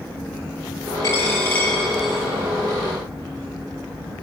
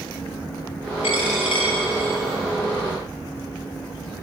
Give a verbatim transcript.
(no speech)